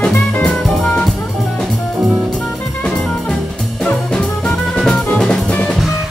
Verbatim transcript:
(no speech)